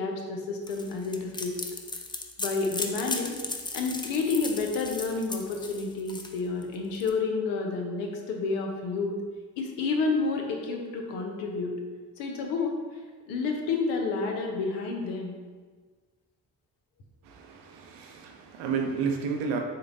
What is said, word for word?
adapts the system and interface. By demanding and creating a better learning opportunities, they are ensuring uh, the next way of youth is even more equipped to contribute. So it's about lifting the ladder behind them. I mean, lifting the la-